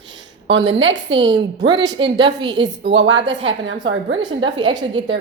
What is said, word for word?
On the next scene, British and Duffy is, well, while that's happening, I'm sorry, British and Duffy actually get their